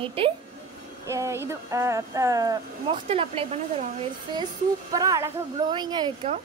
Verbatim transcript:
பண்ணிட்டு இது முகத்தில் அப்ளை பண்ண தருவாங்க. இது ஃபேஸ் சூப்பராக அழகாக க்ளோயிங்காக வைக்கும்.